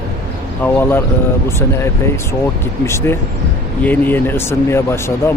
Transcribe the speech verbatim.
Havalar e, bu sene epey soğuk gitmişti. Yeni yeni ısınmaya başladı.